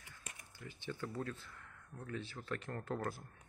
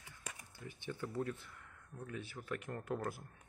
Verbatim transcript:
То есть это будет выглядеть вот таким вот образом.